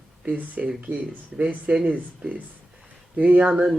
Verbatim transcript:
Biz sevgiyiz ve seniz biz. Dünyanın